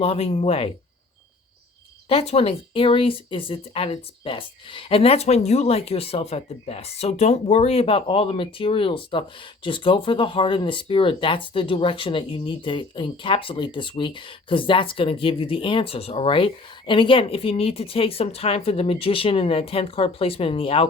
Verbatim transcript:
loving way. That's when Aries is it's at its best. And that's when you like yourself at the best. So don't worry about all the material stuff. Just go for the heart and the spirit. That's the direction that you need to encapsulate this week, because that's going to give you the answers, all right? And again, if you need to take some time for the Magician and the tenth card placement in the outcome,